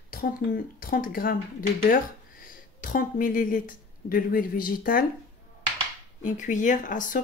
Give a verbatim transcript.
trente grammes de beurre, trente millilitres de l'huile végétale, une cuillère à soupe